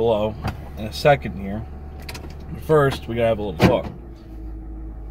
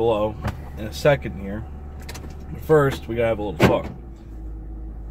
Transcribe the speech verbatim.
below in a second here. First, we gotta have a little fun.